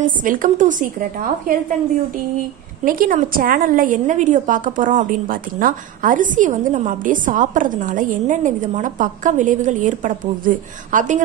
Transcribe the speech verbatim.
Welcome to Secret of Health and Beauty. இன்னைக்கு நம்ம சேனல்ல என்ன வீடியோ பார்க்க போறோம் அப்படினு பாத்தீங்கன்னா அரிசியை வந்து நம்ம அப்படியே சாப்பிறதுனால என்னென்ன விதமான பக்க விளைவுகள் ஏற்பட போகுது அப்படிங்க